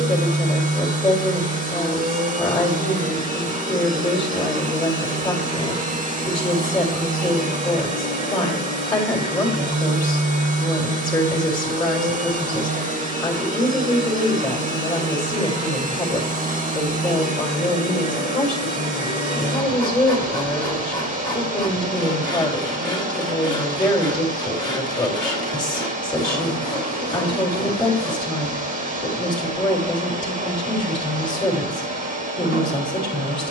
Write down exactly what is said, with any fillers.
So many songs are unused here visualizing the electric cocktail, which he had set containing the bullets. Fine. I'm not drunk, of course, Warren answered as if surprised at her persistence. I could easily believe that from what I had seen of him in public, but it was by no means a harsh decision. How reserved marriage, it maintained private, it was very difficult to approach. Yes, said she. I told you at breakfast time that Mister Blake doesn't take much interest in his servants. He moves on such matters